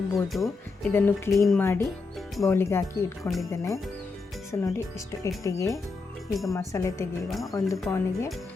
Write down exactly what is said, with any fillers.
ಬೋದು ಇದನ್ನು ಕ್ಲೀನ್ ಮಾಡಿ ಬೌಲಿಗೆ ಹಾಕಿ ಇಟ್ಕೊಂಡಿದ್ದೇನೆ. ಸೊ ನೋಡಿ ಇಷ್ಟು ಹಿಟ್ಟಿಗೆ ಈಗ ಮಸಾಲೆ ತೆಗೆಯುವ. ಒಂದು ಪೌನಿಗೆ